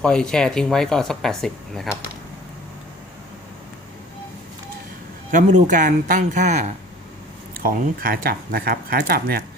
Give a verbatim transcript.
ปล่อยแช่ทิ้งไว้ก็สักแปดสิบนะครับแล้วมาดูการตั้งค่าของขาจับนะครับขาจับเนี่ย